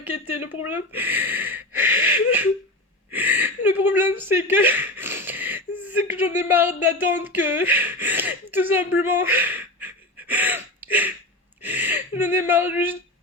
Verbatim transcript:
qui était le problème. Le problème, c'est que c'est que j'en ai marre d'attendre que, tout simplement, j'en ai marre juste